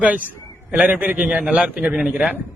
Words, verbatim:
Guys எல்லாரும் எப்படி இருக்கீங்க? நல்லா இருப்பீங்க அப்படின்னு நினைக்கிறேன்.